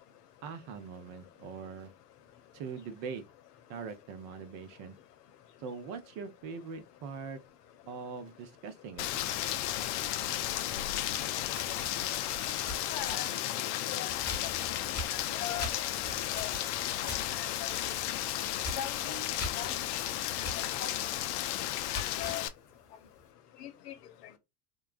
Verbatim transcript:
aha moment or to debate character motivation. So, what's your favorite part of discussing it? Completely different.